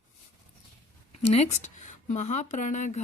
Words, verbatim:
Next, Mahaprana